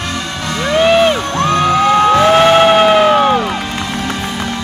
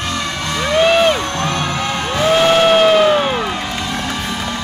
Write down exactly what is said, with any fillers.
(no speech)